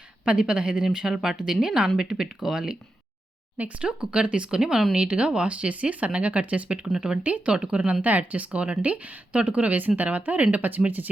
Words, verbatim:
పది పదహైదు నిమిషాల పాటు దీన్ని నానబెట్టి పెట్టుకోవాలి. నెక్స్ట్ కుక్కర్ తీసుకొని మనం నీట్గా వాష్ చేసి సన్నగా కట్ చేసి పెట్టుకున్నటువంటి తోటకూరనంతా యాడ్ చేసుకోవాలండి. తోటకూర వేసిన తర్వాత రెండు పచ్చిమిర్చి